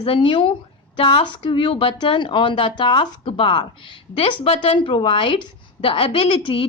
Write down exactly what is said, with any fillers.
a new task view button on the task bar. This button provides the ability